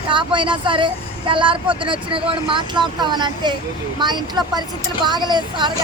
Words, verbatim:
కాపోయినా సరే తెల్లారిపోతున్న వచ్చిన కూడా మాట్లాడతామని అంటే మా ఇంట్లో పరిస్థితులు బాగలేదు సార్.